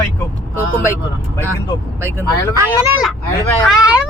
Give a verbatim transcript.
ബൈക്കും ബൈക്കും ബൈക്കും അങ്ങനെയല്ല